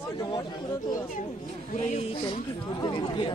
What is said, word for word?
पूरा तो पूरा ये करें कि